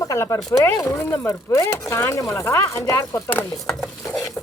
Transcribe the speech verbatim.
கடலைப்பருப்பு, உளுந்தம்பருப்பு, காஞ்ச மிளகா, அஞ்சாறு கொத்தமல்லி.